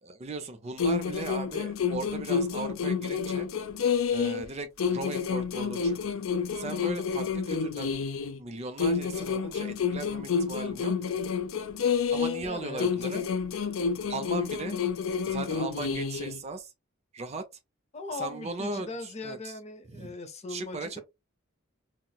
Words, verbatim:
Biliyorsun Hunlar bile abi orada biraz Avrupa'ya girince e, direkt Roma İmparatorluğu olur. Sen böyle farklı kültürden milyonlarca insan alınca etkilenmeme ihtimali yok. Ama niye alıyorlar bunları? Alman biri, zaten Alman genç sayısı az, rahat. Ama sen bunu ziyade evet, yani, e, şık para